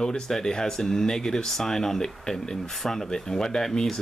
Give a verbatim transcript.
Notice that it has a negative sign on the in, in front of it, and what that means